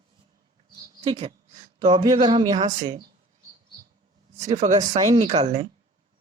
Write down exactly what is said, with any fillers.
ठीक है। तो अभी अगर हम यहाँ से सिर्फ अगर साइन निकाल लें